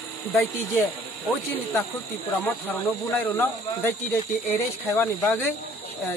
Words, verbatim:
daiti je ojin ta khukti pura mo tharono bunai rono daiti daiti erase khaiwani bagai